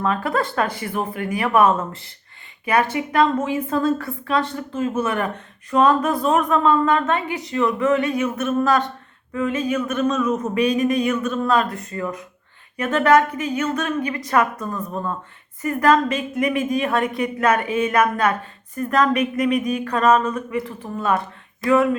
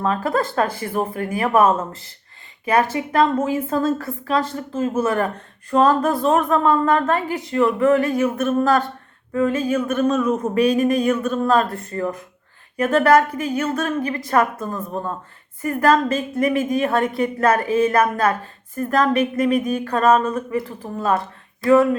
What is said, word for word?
Arkadaşlar şizofreniye bağlamış. Gerçekten bu insanın kıskançlık duyguları şu anda zor zamanlardan geçiyor. Böyle yıldırımlar, böyle yıldırımın ruhu, beynine yıldırımlar düşüyor. Ya da belki de yıldırım gibi çarptınız bunu. Sizden beklemediği hareketler, eylemler, sizden beklemediği kararlılık ve tutumlar görmüş.